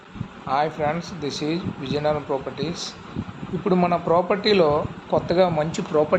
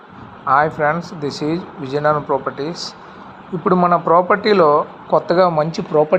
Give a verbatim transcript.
Hi friends, this is Vizianagaram properties. ఇప్పుడు మన ప్రాపర్టీలో కొత్తగా మంచి ప్రాపర్టీ